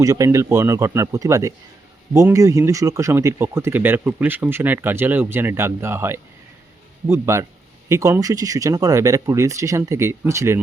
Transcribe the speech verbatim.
পুজো প্যান্ডেল পোড়ানোর ঘটনার প্রতিবাদে বঙ্গীয় হিন্দু সুরক্ষা সমিতির পক্ষ থেকে ব্যারাকপুর পুলিশ কমিশনারেট কার্যালয়ে অভিযানের ডাক দেওয়া হয়। বুধবার এই কর্মসূচির সূচনা করা হয় ব্যারাকপুর রেল স্টেশন থেকে মিছিলের